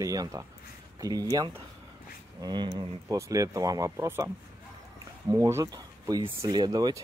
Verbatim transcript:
клиента. Клиент после этого вопроса может поисследовать